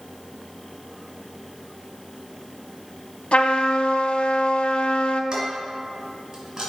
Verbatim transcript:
(no speech)